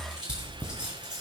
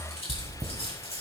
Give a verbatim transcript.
(no speech)